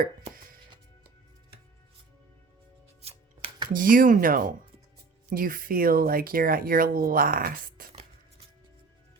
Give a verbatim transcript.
you know, you feel like you're at your last